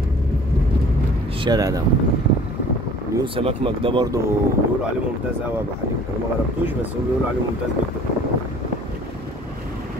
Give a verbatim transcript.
الشارع ده مليون سمك مك ده برضه بيقولوا عليه ممتاز قوي يا ابو حليم. انا ما جربتوش بس هم بيقولوا عليه ممتاز جدا.